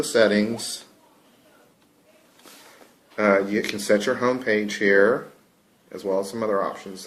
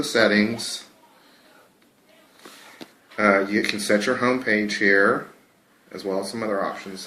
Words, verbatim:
Settings. Uh, you can set your home page here, as well as some other options.